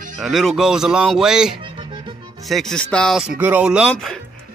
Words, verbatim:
A little goes a long way. Texas style, some good old lump.